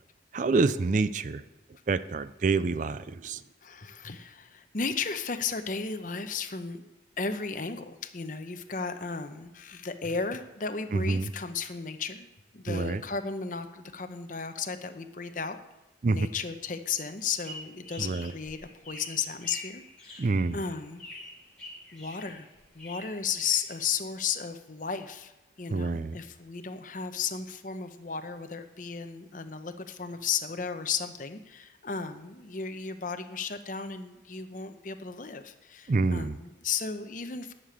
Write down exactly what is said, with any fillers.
How does nature affect our daily lives? Nature affects our daily lives from every angle. You know, you've got um, the air that we breathe Mhm. comes from nature. The Right. carbon monox- the carbon dioxide that we breathe out, Mhm. nature takes in, so it doesn't Right. create a poisonous atmosphere. Mm. Um, water, water is a, s- a source of life. You know, Right. if we don't have some form of water, whether it be in, in a liquid form of soda or something, um, your your body will shut down and you won't be able to live. Mm. Um, so even